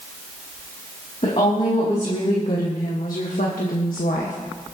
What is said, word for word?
But only what was really good in him was reflected in his wife.